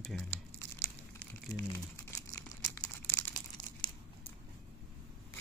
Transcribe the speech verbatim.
Oke nih, begini.